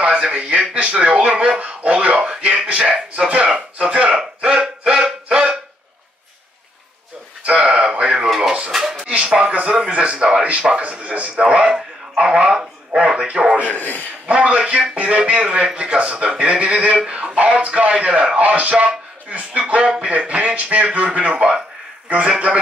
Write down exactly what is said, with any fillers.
malzemeyi yetmiş liraya olur mu? Oluyor. yetmişe satıyorum. Satıyorum. Tır tır tır. Tamam, hayırlı uğurlu olsun. İş Bankası'nın müzesinde var. İş Bankası müzesinde var. Ama oradaki orijinali. Buradaki birebir replikasıdır. Birebiridir. Alt kaideler ahşap, üstü komple pirinç bir dürbünüm var. Gözetleme